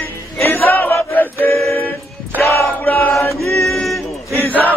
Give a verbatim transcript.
is our president. Kyagulanyi is our